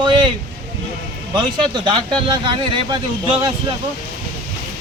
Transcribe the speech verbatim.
భవిష్యత్తు డాక్టర్లకు కానీ రేపటి ఉద్యోగస్తులకు